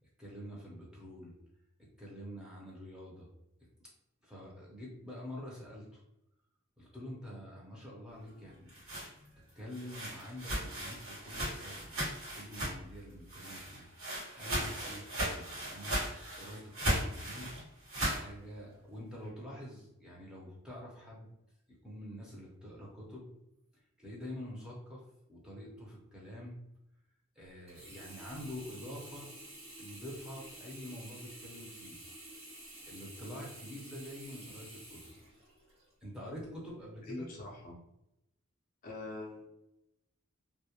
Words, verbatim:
اتكلمنا في البترول، اتكلمنا عن الرياضه. فجيت بقى مره سالته قلت له انت ما شاء الله عليك يعني تتكلم وعندك حاجه. وانت لو تلاحظ يعني لو تعرف حد يكون من الناس اللي بتقرا كتب تلاقيه دايما مثقف وطريقته في الكلام آه يعني عنده اضافه يضيفها في اي موضوع بيتكلم فيه. الاطلاع الكبير ده جاي من قراءه الكتب. انت قريت كتب قبل ايوه كده؟ بصراحة. آه